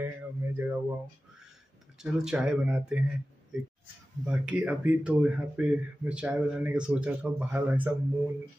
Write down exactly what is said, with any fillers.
और मैं जगा हुआ हूँ, तो चलो चाय बनाते हैं। एक बाकी अभी तो यहाँ पे मैं चाय बनाने का सोचा था, बाहर भाई साहब मून